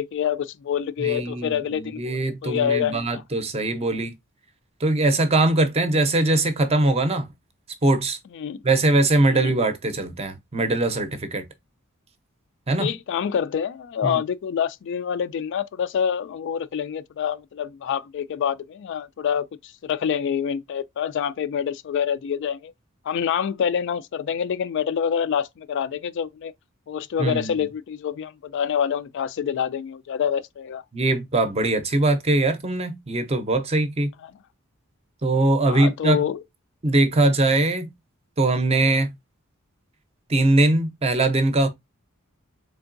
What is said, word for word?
कि या कुछ बोल गए तो फिर अगले दिन नहीं, ये कोई तुमने आएगा नहीं। बात तो सही बोली। तो ऐसा काम करते हैं, जैसे जैसे खत्म होगा ना स्पोर्ट्स, हम्म। वैसे वैसे मेडल भी हम्म। बांटते चलते हैं, मेडल और सर्टिफिकेट, है ना। एक काम करते हैं, अ, हम्म। देखो लास्ट डे वाले दिन ना थोड़ा सा वो रख लेंगे, थोड़ा मतलब हाफ डे के बाद में अ, थोड़ा कुछ रख लेंगे इवेंट टाइप का, जहाँ पे मेडल्स वगैरह दिए जाएंगे। हम नाम पहले अनाउंस कर देंगे, लेकिन मेडल वगैरह लास्ट में करा देंगे, जो अपने होस्ट वगैरह हम्म। सेलिब्रिटी जो भी हम बताने वाले हैं उनके हाथ से दिला देंगे, वो ज़्यादा बेस्ट रहेगा। ये बा- बड़ी अच्छी बात कही यार तुमने, ये तो बहुत सही की। है ना? तो अभी हाँ तो तक देखा जाए तो हमने तीन दिन, पहला दिन का